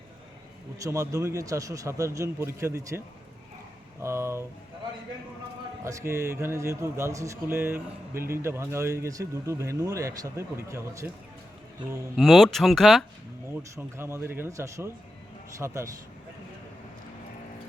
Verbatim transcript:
উচ্চ মাধ্যমিকে চারশো সাতাশ জন পরীক্ষা দিচ্ছে। আজকে এখানে যেহেতু গার্লস স্কুলে বিল্ডিংটা ভাঙা হয়ে গেছে, দুটো ভেন্যুর একসাথে পরীক্ষা হচ্ছে। তো মোট সংখ্যা মোট সংখ্যা আমাদের এখানে চারশো সাতাশ।